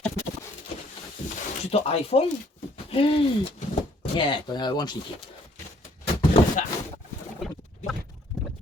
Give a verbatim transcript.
Czy to iPhone? Nie, to łączniki.